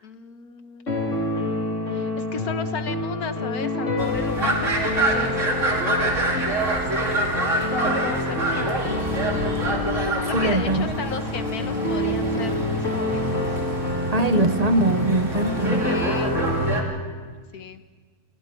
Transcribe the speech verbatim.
Mm, es que solo salen una, ¿sabes? Al pobre lugar, entonces porque de hecho hasta los gemelos podrían ser. Ay, los amo, me encanta. Sí.